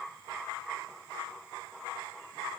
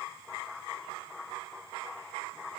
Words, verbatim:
(no speech)